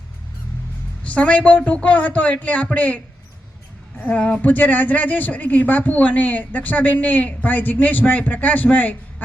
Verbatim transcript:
સમય બહુ ટૂંકો હતો એટલે આપણે પૂજ્ય રાજરાજેશ્વરી બાપુ અને દક્ષાબેનને ભાઈ જિગ્નેશભાઈ, પ્રકાશભાઈ